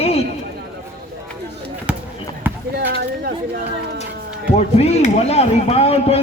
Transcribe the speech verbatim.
For three, wala. Rebound.